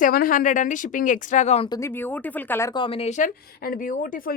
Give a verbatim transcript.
Seven hundred అండి, shipping ఎక్స్ట్రాగా ఉంటుంది. Beautiful colour combination and beautiful